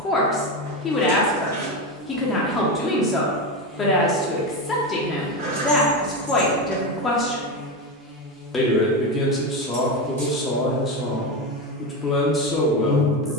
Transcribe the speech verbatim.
Of course, he would ask her. He could not help doing so, but as to accepting him, that was quite a different question. Later, it begins its soft little sawing song, which blends so well with